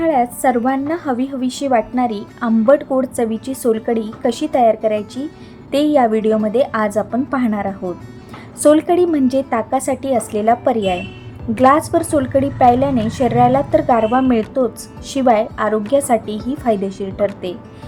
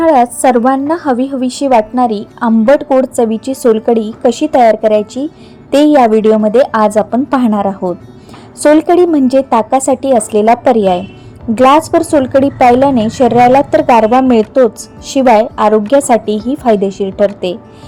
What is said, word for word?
उन्हाळ्यात सर्वांना हवी हवीशी वाटणारी आंबट गोड चवीची सोलकढी कशी तयार करायची ते या व्हिडिओमध्ये आज आपण पाहणार आहोत। सोलकढी म्हणजे ताकासाठी असलेला पर्याय। ग्लासभर सोलकढी प्यायल्याने शरीराला तर गारवा मिळतोच, शिवाय आरोग्यासाठीही फायदेशीर ठरते।